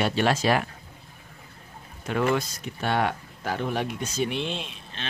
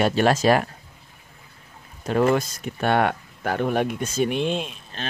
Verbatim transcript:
Lihat jelas ya. Terus kita taruh lagi ke sini.